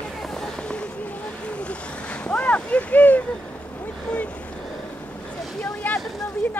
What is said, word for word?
Olha, aqui, aqui. Muito, muito. Havia ali a adrenalina.